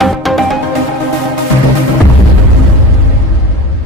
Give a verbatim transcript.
(no speech)